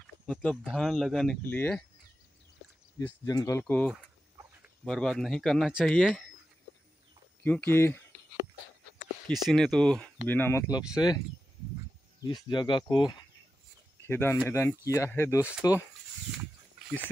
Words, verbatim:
मतलब धान लगाने के लिए इस जंगल को बर्बाद नहीं करना चाहिए, क्योंकि किसी ने तो बिना मतलब से इस जगह को खेदान मैदान किया है दोस्तों।